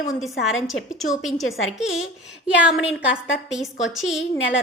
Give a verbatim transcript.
ఉంది సార్ అని చెప్పి చూపించేసరికి యామినిని కాస్త తీసుకొచ్చి నెల